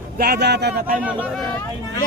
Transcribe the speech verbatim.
जा जा आता काय म्हणलं